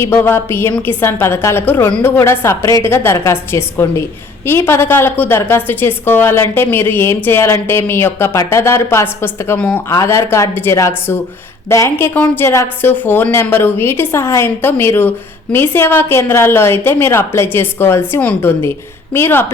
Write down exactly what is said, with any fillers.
ఈబోవా PM Kisan పథకాలకు రెండు కూడా సపరేట్గా దరఖాస్తు చేసుకోండి. ఈ పథకాలకు దరఖాస్తు చేసుకోవాలంటే మీరు ఏం చేయాలంటే మీ యొక్క పట్టాదారు పాస్ పుస్తకము, Aadhaar card xerox, bank account xerox, phone number వీటి సహాయంతో మీరు మీ సేవా కేంద్రాల్లో అయితే మీరు అప్లై చేసుకోవాల్సి ఉంటుంది. మీరు